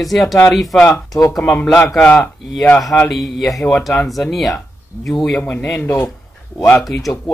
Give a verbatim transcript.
Zia taarifa toka mamlaka ya hali ya hewa Tanzania juu ya mwenendo wa kilichokuwa